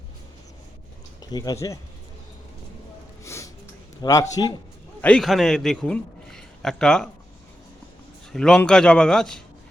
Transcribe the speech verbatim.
ঠিক আছে, রাখছি। এইখানে দেখুন একটা লঙ্কা জবা গাছ,